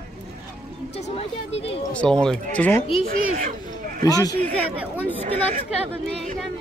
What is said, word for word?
Çeşme geldi değil. Assalomu alaykum. Çeşme? besh yuz. besh yuz. on uch kilo chiqadi.